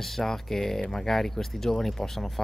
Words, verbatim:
pensa che magari questi giovani possano fare